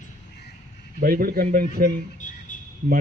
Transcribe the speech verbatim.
Bible convention